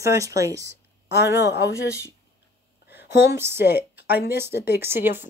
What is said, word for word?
First place. I don't know, I was just homesick. I missed the big city of